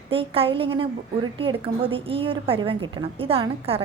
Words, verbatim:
ഇത് ഈ കയ്യിലിങ്ങനെ ഉരുട്ടിയെടുക്കുമ്പോൾ ഇത് ഈ ഒരു പരുവം കിട്ടണം. ഇതാണ് കറക്റ്റ്